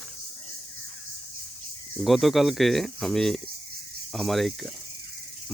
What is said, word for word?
গতকালকে আমি আমার এক